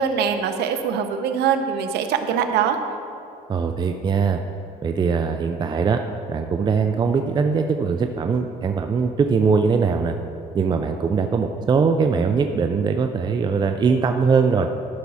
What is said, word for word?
hơn nè, nó sẽ phù hợp với mình hơn thì mình sẽ chọn cái bạn đó. Ồ, thiệt nha. Vậy thì, à, hiện tại đó, bạn cũng đang không biết đánh giá chất lượng sản phẩm sản phẩm trước khi mua như thế nào nè, nhưng mà bạn cũng đã có một số cái mẹo nhất định để có thể, gọi là, yên tâm hơn rồi.